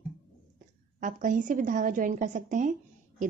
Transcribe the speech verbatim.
आप कहीं से भी धागा ज्वाइन कर सकते हैं। ये